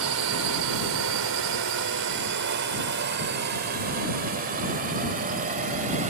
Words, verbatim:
(no speech)